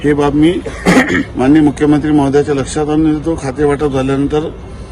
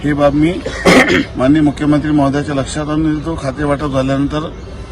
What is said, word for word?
ही बाब मी माननीय मुख्यमंत्री महोदयाच्या लक्षात आणून देतो. खाते वाटप झाल्यानंतर